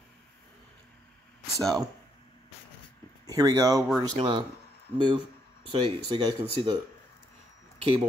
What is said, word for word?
So, here we go. We're just going to move so, so you guys can see the cable